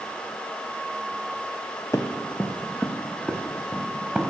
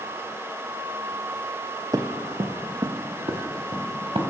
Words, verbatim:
(no speech)